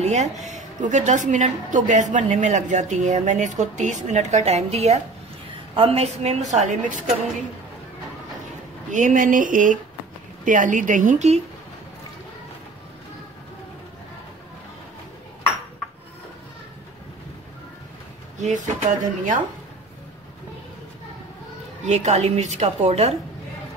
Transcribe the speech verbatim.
लिया क्योंकि दस मिनट तो गैस बनने में लग जाती है। मैंने इसको तीस मिनट का टाइम दिया। अब मैं इसमें मसाले मिक्स करूंगी। ये मैंने एक प्याली दही की, ये सूखा धनिया, ये काली मिर्च का पाउडर,